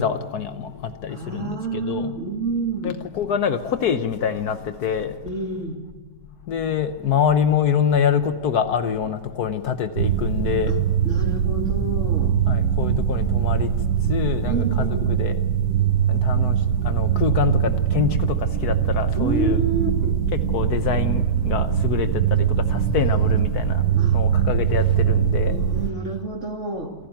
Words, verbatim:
とかにはもあったりするんですけど、でここがなんかコテージみたいになってて、で周りもいろんなやることがあるようなところに建てていくんで、なるほど、はい、こういうところに泊まりつつ、なんか家族で楽しあの空間とか建築とか好きだったら、そういう結構デザインが優れてたりとかサステイナブルみたいなのを掲げてやってるんで。